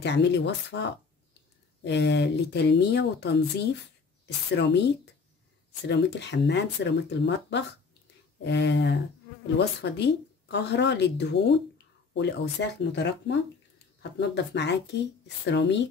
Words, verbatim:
تعملي وصفة آه لتلميع وتنظيف السيراميك، سيراميك الحمام، سيراميك المطبخ. آه الوصفة دي قاهرة للدهون والأوساخ المتراكمة، هتنضف معاكي السيراميك